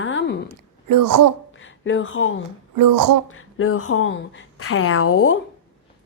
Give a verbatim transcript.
le rang le rang le rang le rang แถว